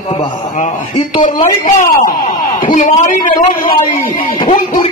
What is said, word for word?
इतो लड़का फुलवारी में रोज लाई फूल